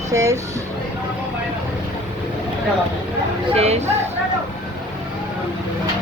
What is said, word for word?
শেষ শেষ